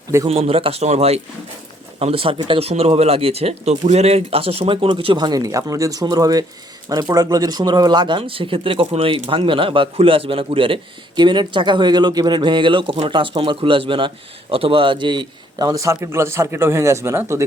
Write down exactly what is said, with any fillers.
দেখুন বন্ধুরা, কাস্টমার ভাই আমাদের সার্কিটটাকে সুন্দরভাবে লাগিয়েছে। তো কুরিয়ারে আসার সময় কোনো কিছু ভাঙেনি। আপনারা যদি সুন্দরভাবে মানে প্রোডাক্টগুলো যদি সুন্দরভাবে লাগান সেক্ষেত্রে কখনোই ভাঙবে না বা খুলে আসবে না কুরিয়ারে। কেবিনেট চাকা হয়ে গেলেও, কেবিনেট ভেঙে গেলেও কখনো ট্রান্সফর্মার খুলে আসবে না, অথবা যেই আমাদের সার্কিটগুলো আছে সার্কিটও ভেঙে আসবে না। তো